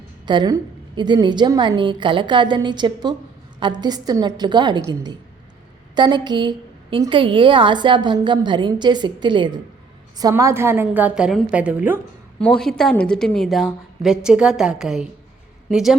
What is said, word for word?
తరుణ్, ఇది నిజం అని కల కాదని చెప్పు అర్థిస్తున్నట్లుగా అడిగింది. తనకి ఇంకా ఏ ఆశాభంగం భరించే శక్తి లేదు. సమాధానంగా తరుణ్ పెదవులు మోహిత నుదుటి మీద వెచ్చగా తాకాయి. నిజం